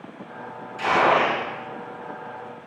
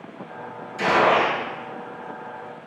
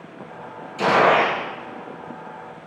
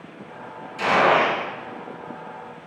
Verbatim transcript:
(no speech)